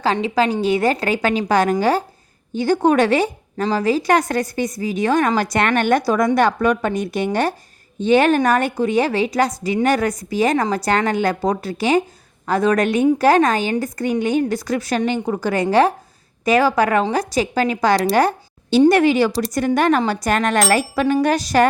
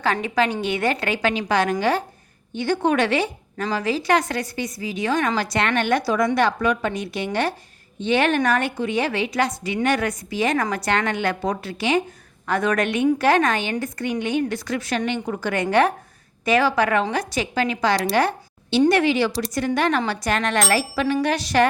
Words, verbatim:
கண்டிப்பாக நீங்கள் இதை ட்ரை பண்ணி பாருங்கள். இது கூடவே நம்ம வெயிட் லாஸ் ரெசிபிஸ் வீடியோ நம்ம சேனலில் தொடர்ந்து அப்லோட் பண்ணியிருக்கேங்க. ஏழு நாளைக்குரிய வெயிட் லாஸ் டின்னர் ரெசிபியை நம்ம சேனலில் போட்டிருக்கேன். அதோட லிங்க்கை நான் எண்டு ஸ்க்ரீன்லேயும் டிஸ்கிரிப்ஷன்லேயும் கொடுக்குறேங்க. தேவைப்படுறவங்க செக் பண்ணி பாருங்கள். இந்த வீடியோ பிடிச்சிருந்தா நம்ம சேனலை லைக் பண்ணுங்கள், ஷேர்